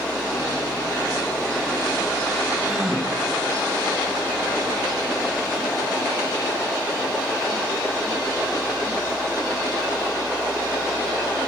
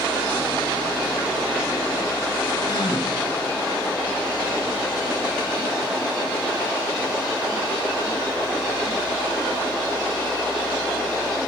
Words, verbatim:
(no speech)